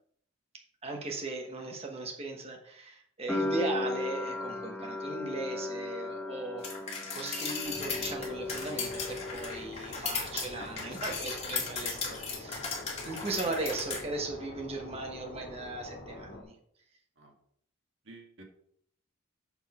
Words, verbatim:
Anche se non è stata un'esperienza, ehm, ideale, e comunque ho imparato l'inglese, ho costruito diciamo quelle fondamenta per poi farcela mentre mentre all'estero. In cui sono adesso, perché adesso vivo in Germania ormai da sette anni. Ah.